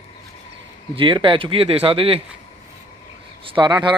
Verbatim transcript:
जेर पै चुकी है, दे सकते जे सतारां अठारां